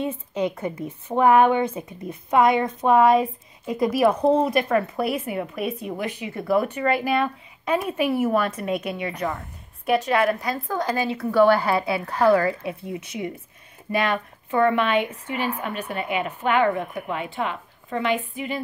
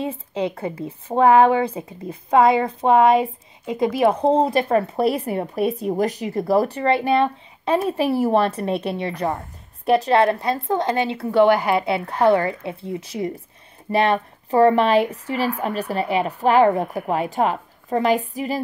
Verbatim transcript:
it could be flowers, it could be fireflies, it could be a whole different place, maybe a place you wish you could go to right now. Anything you want to make in your jar. Sketch it out in pencil, and then you can go ahead and color it if you choose. Now, for my students, I'm just going to add a flower real quick while I talk. For my students,